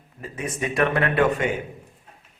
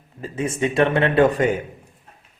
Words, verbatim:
this determinant of a